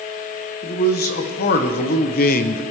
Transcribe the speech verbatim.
It was a part of a little game